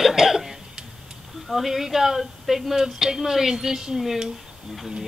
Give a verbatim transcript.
Oh, here he goes. Big moves, big moves. Transition move.